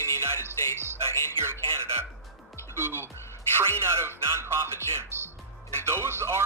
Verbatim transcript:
in the United States uh, and here in Canada who train out of nonprofit gyms. And those are